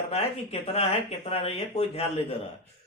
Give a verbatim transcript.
करना है कि कितना है कितना नहीं है, कोई ध्यान नहीं दे रहा है।